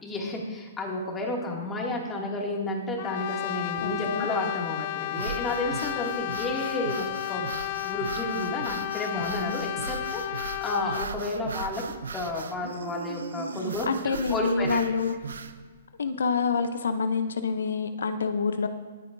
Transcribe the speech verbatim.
ఎ అది ఒకవేళ ఒక అమ్మాయి అట్లా అనగలిగిందంటే దానికసలు నేనేం జెప్పాలో అర్థం అవ్వట్లేదు. ఏ నాకు తెలిసినంత వరకు ఏ ఒక్క వృద్ధులు గూడా నాకిక్కడే బావుందనరు. ఎక్సెప్ట్ ఆహ్, ఒకవేళ వాళ్ళకు ఆహ్, వాళ్ళు వాళ్ళ యొక్క కొడుకునో, అంటే బిడ్డనో కోల్పోయినట్టు. వాళ్ళు ఇంకా వాళ్ళకి సంబంధించినవి అంటే ఊర్లో